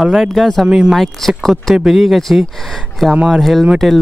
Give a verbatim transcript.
Alright guys, আমি mic check করতে বেরিয়ে গেছি। আমার হেলমেটের